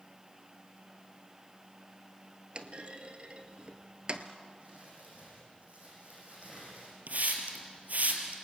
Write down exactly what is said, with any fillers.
(no speech)